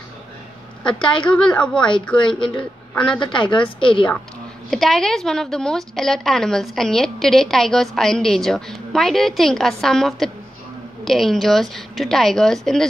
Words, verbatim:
A tiger will avoid going into another tiger's area. The tiger is one of the most alert animals, and yet today tigers are in danger. Why do you think are some of the dangers to tigers in the